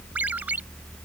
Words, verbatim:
(no speech)